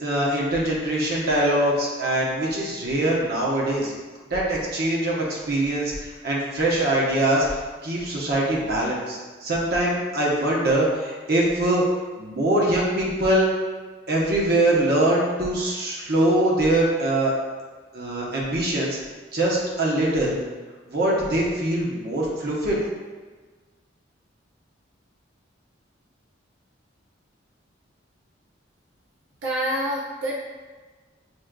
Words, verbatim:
uh, intergeneration dialogues, and which is rare nowadays. That exchange of experience and fresh ideas keeps society balanced. Sometimes I wonder if uh, more young people everywhere learn to slow their uh, uh, ambitions just a little, what they feel more fulfilled. The, the